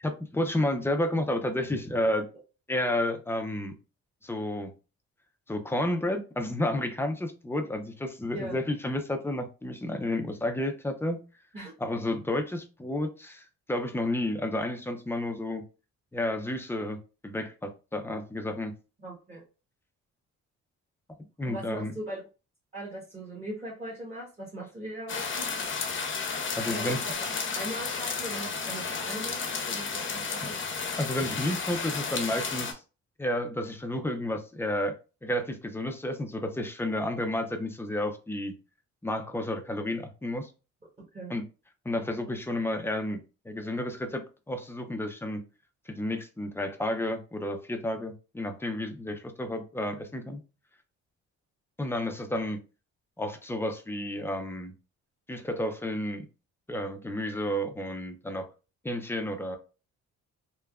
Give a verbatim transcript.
Ich habe Brot schon mal selber gemacht, aber tatsächlich äh, eher ähm, so, so Cornbread, also ein amerikanisches Brot, als ich das se- Ja. sehr viel vermisst hatte, nachdem ich in, in den U S A gelebt hatte. Aber so deutsches Brot, glaube ich, noch nie. Also eigentlich sonst immer nur so eher süße, gebäckartige Sachen. Okay. Und Was machst ähm, du bei, gerade, dass du so Meal Prep heute machst? Was machst du dir da meistens? also wenn ich, Eine Mahlzeit oder machst du damit eine Mahlzeit? also wenn ich Meal koche, ist es dann meistens eher, dass ich versuche, irgendwas eher relativ Gesundes zu essen, sodass ich für eine andere Mahlzeit nicht so sehr auf die Makros oder Kalorien achten muss. Okay. Und, und dann versuche ich schon immer eher ein eher gesünderes Rezept auszusuchen, dass ich dann für die nächsten drei Tage oder vier Tage, je nachdem, wie sehr ich Lust drauf habe, äh, essen kann. Und dann ist es dann oft sowas wie ähm, Süßkartoffeln, äh, Gemüse und dann noch Hähnchen oder